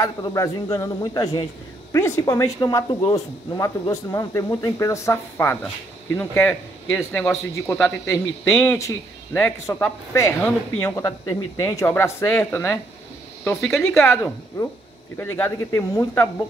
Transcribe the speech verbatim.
pelo Brasil enganando muita gente, principalmente no Mato Grosso. No Mato Grosso, mano, tem muita empresa safada que não quer que esse negócio de contrato intermitente, né, que só tá ferrando o peão, contrato intermitente, obra certa, né? Então fica ligado, viu? Fica ligado que tem muita boca